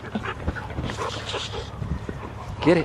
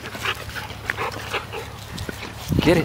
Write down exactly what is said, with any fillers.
Get it.